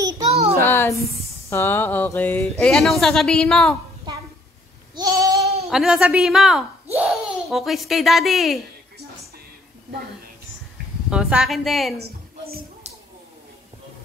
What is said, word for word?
Dito. Saan? Ah, okay. Eh, anong sasabihin mo? Yay! Ano sasabihin mo? Yay! Okay, kay daddy. Oh, sa akin din.